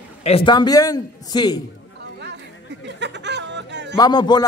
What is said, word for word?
¿Están bien? Sí. Vamos por la